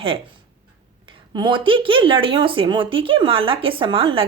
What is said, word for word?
है। मोती की लड़ियों से, मोती की माला के समान लगे